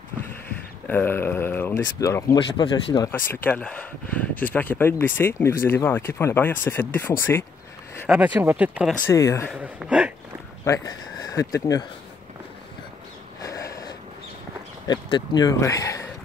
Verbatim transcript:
Euh, on est... Alors moi j'ai pas vérifié dans la presse locale, j'espère qu'il n'y a pas eu de blessés, mais vous allez voir à quel point la barrière s'est faite défoncer. Ah bah tiens, on va peut-être traverser. Euh... Ouais, ouais, c'est peut-être mieux. C'est peut-être mieux, ouais.